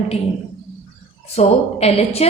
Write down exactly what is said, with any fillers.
So L H S